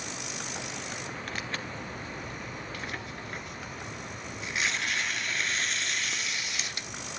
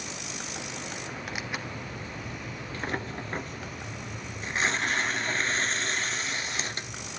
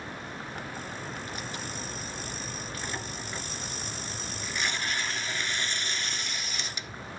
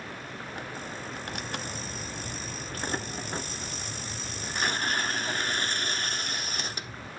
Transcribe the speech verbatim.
(no speech)